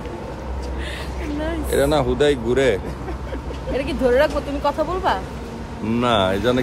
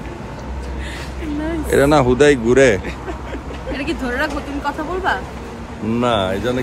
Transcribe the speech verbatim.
এটা না হুদাই ঘুরে। এটা কি ধরে রাখবো? তুমি কথা বলবা না? এই জন্য